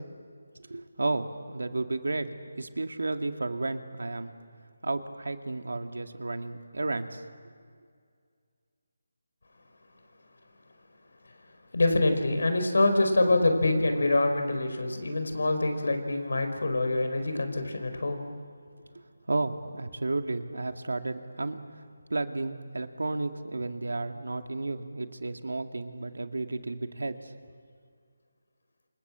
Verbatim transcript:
Oh, that would be great, especially for when I am out hiking or just running errands. Definitely. And it's not just about the big environmental issues, even small things like being mindful or your energy consumption at home. Oh, absolutely. I have started unplugging electronics when they are not in use. It's a small thing, but every little bit helps.